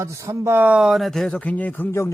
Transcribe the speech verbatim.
삼 번에 대해서 굉장히 긍정적